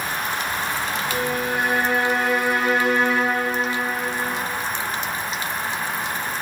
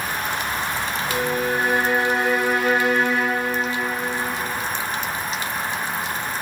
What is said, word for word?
(no speech)